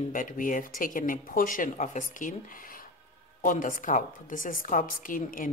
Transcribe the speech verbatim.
but we have taken a portion of a skin on the scalp. This is scalp skin, and